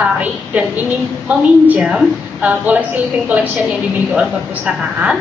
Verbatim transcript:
tertarik dan ingin meminjam uh, koleksi living collection yang dimiliki oleh perpustakaan,